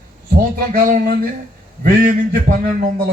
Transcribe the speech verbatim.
సంవత్సరం కాలంలోనే వెయ్యి నుంచి పన్నెండు వందల